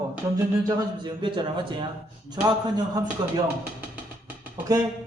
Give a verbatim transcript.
점점점 작아지면서 영 몇 자랑 맞지? 좌악한 영 함수값 영. 오케이?